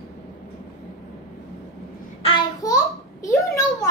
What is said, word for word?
I hope you know what